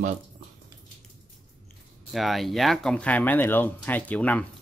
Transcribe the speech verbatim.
mượt. Rồi giá công khai máy này luôn hai triệu năm.